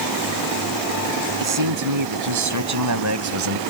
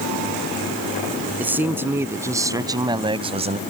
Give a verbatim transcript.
It seemed to me that just stretching my legs wasn't